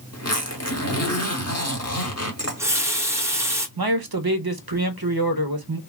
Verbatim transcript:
Myers obeyed this peremptory order with